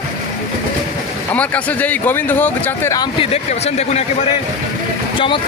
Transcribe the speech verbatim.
আমার কাছে যেই গোবিন্দভোগ জাতের আমটি দেখতে পাচ্ছেন, দেখুন একেবারে চমৎকার।